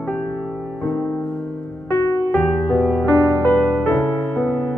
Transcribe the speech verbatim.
(no speech)